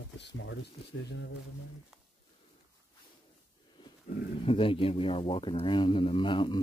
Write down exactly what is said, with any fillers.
Not the smartest decision I've ever made. Then again, we are walking around in the mountains.